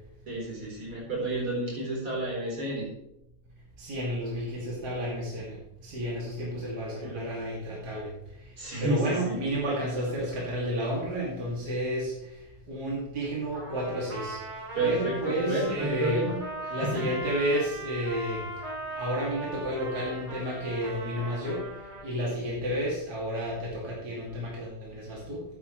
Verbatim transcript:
Sí, sí, sí, sí, me acuerdo. Y en dos mil quince estaba la M S N. Sí, en el dos mil quince estaba la M S N. Sí, en esos tiempos el Barcelona era intratable. Sí, Pero sí, bueno, sí. mínimo alcanzaste a rescatar el de la honra, entonces un digno cuatro a seis. Pero Perfecto. pues Bueno, no hay eh, problema. la siguiente vez, eh, ahora a mí me tocó de local en un tema que domino más yo, y la siguiente vez ahora te toca a ti en un tema que domines más tú.